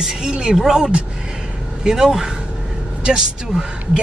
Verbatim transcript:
hilly road, you know, just to get